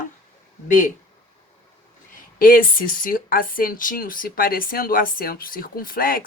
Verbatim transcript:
B. Esse acentinho, se parecendo o acento circunflexo,